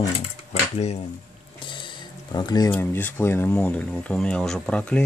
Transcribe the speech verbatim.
Проклеиваем, проклеиваем дисплейный модуль. Вот у меня уже проклеен.